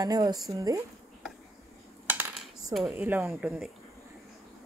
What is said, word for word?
అనే వస్తుంది. సో ఇలా ఉంటుంది.